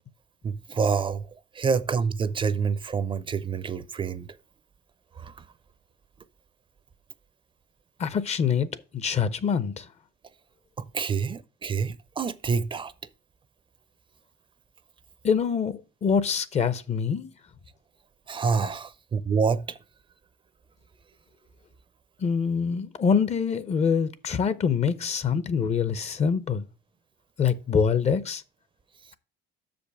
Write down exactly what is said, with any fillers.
Wow, here comes the judgment from my judgmental friend. Affectionate judgment. Okay, okay, I'll take that. You know what scares me? Huh, what? Mm, one day we'll try to make something really simple, like boiled eggs,